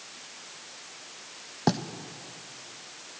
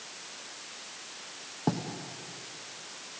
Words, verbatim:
(no speech)